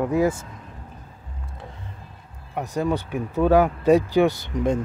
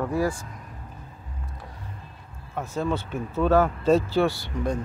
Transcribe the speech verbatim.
Hacemos pintura, techos, ventanas.